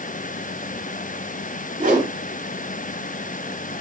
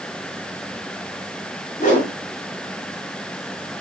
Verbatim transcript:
(no speech)